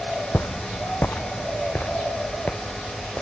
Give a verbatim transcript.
(no speech)